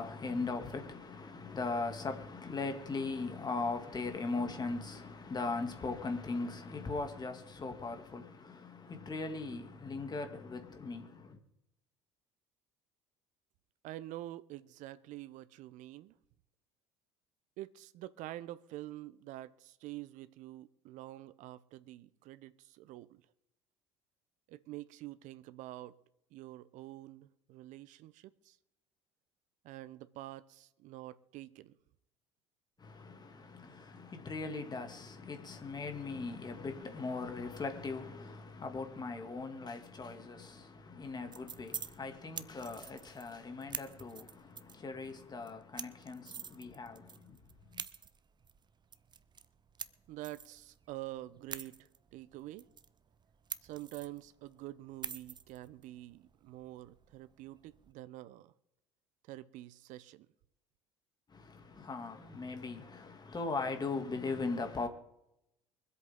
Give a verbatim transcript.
end of it, the subtlety of their emotions, the unspoken things. It was just so powerful. It really lingered with me. I know exactly what you mean. It's the kind of film that stays with you long after the credits roll. It makes you think about your own relationships and the paths not taken. It really does. It's made me a bit more reflective about my own life choices in a good way. I think uh, it's a reminder to cherish the connections we have. That's a great takeaway. Sometimes a good movie can be more therapeutic than a therapy session. Huh, maybe. Though I do believe in the power